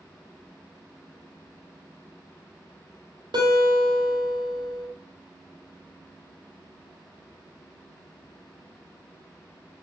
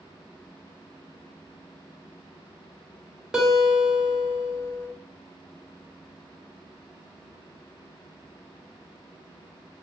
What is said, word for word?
(no speech)